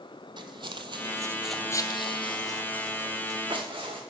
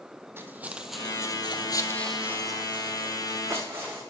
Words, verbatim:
(no speech)